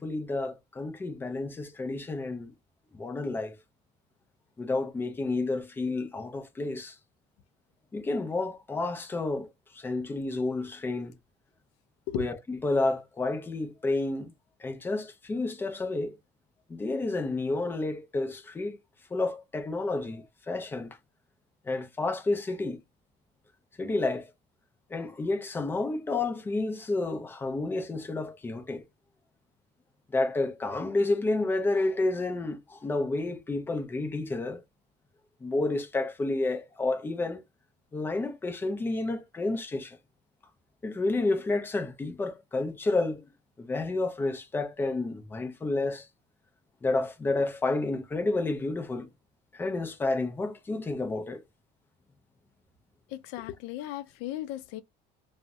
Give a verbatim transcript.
Hopefully, the country balances tradition and modern life without making either feel out of place. You can walk past a centuries old shrine where people are quietly praying, and just few steps away, there is a neon lit uh, street full of technology, fashion, and fast paced city, city life. And yet, somehow, it all feels uh, harmonious instead of chaotic. That uh, calm discipline, whether it is in the way people greet each other, bow respectfully, eh, or even line up patiently in a train station, it really reflects a deeper cultural value of respect and mindfulness that, of, that I find incredibly beautiful and inspiring. What do you think about it? Exactly, I feel the same.